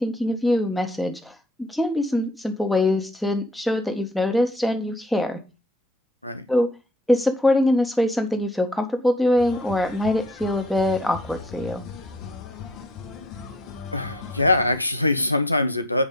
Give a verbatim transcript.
thinking of you message can be some simple ways to show that you've noticed and you care. Right. So, is supporting in this way something you feel comfortable doing, or might it feel a bit awkward for you? Yeah, actually, sometimes it does.